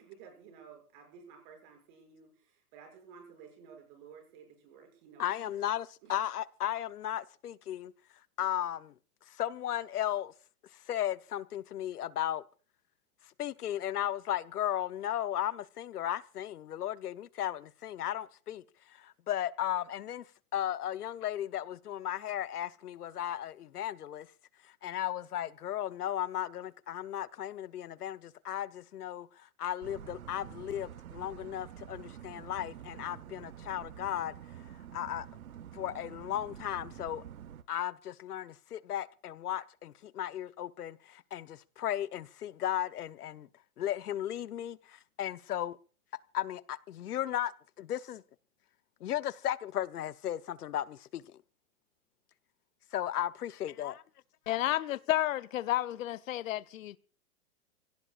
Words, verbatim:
because, you know, I, this is my first time seeing you, but I just wanted to let you know that the Lord said that you were a keynote. I am not, a, I, I am not speaking. Um, someone else said something to me about speaking, and I was like, girl, no, I'm a singer. I sing. The Lord gave me talent to sing. I don't speak. But, um, and then uh, a young lady that was doing my hair asked me, was I an evangelist? And I was like, girl, no, I'm not going to, I'm not claiming to be an evangelist. I just know I lived, I've lived long enough to understand life, and I've been a child of God uh, for a long time. So I've just learned to sit back and watch and keep my ears open and just pray and seek God and, and let him lead me. And so, I mean, you're not, this is, you're the second person that has said something about me speaking. So I appreciate that. And I'm the third, because I was going to say that to you.